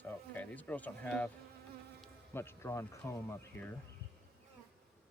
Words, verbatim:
Okay, these girls don't have much drawn comb up here.